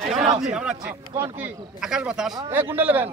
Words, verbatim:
কোন কি আকাশ বাতাস এ কোনটা নেবেন?